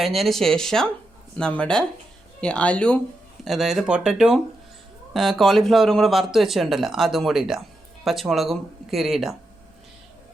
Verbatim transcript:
കഴിഞ്ഞതിന് ശേഷം നമ്മുടെ ഈ ആലുവും അതായത് പൊട്ടറ്റോവും കോളിഫ്ലവറും കൂടെ വറുത്ത് വെച്ചിട്ടുണ്ടല്ലോ അതും കൂടി ഇടാം. പച്ചമുളകും കീറി ഇടാം.